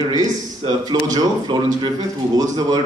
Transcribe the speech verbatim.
race, uh, Flojo, Florence Griffith, who holds the world